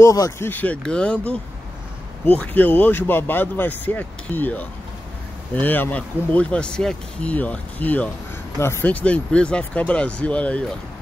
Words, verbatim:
O povo aqui chegando, porque hoje o babado vai ser aqui, ó. É, a macumba hoje vai ser aqui, ó. Aqui, ó. Na frente da empresa África Brasil, olha aí, ó.